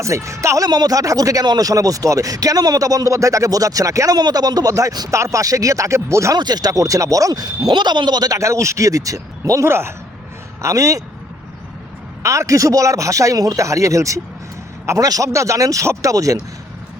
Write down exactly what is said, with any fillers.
আছে, তাহলে মমতা ঠাকুরকে কেন অনশনে বসতে হবে? কেন মমতা বন্দ্যোপাধ্যায় তাকে বোঝাচ্ছে না? কেন মমতা বন্দ্যোপাধ্যায় তার পাশে গিয়ে তাকে বোঝানোর চেষ্টা করছে না, বরং মমতা বন্দ্যোপাধ্যায় তাকে আরো উস্কিয়ে দিচ্ছে? বন্ধুরা, আমি আর কিছু বলার ভাষা এই মুহূর্তে হারিয়ে ফেলছি। আপনারা সবটা জানেন, সবটা বোঝেন।